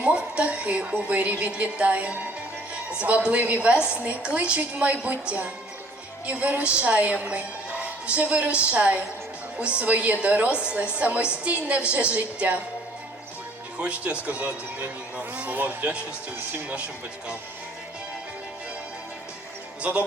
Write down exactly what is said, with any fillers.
Мов птахи у вирі відлітає, звабливі весни кличуть майбуття. І вирушаємо ми, вже вирушаємо у своє доросле, самостійне вже життя. І хочеться сказати нині нам слова вдячності усім нашим батькам. За